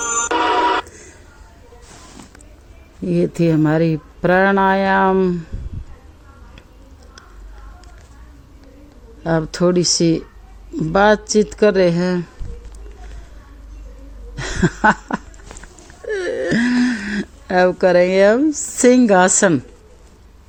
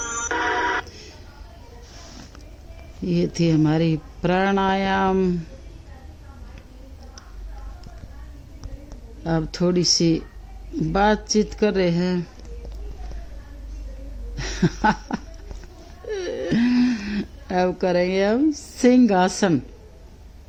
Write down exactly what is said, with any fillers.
ये थी हमारी प्राणायाम। अब थोड़ी सी बातचीत कर रहे हैं। अब करेंगे हम सिंहासन।